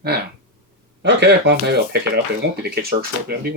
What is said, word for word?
Yeah. Okay, well, maybe I'll pick it up. It won't be the Kickstarter short, but it'll be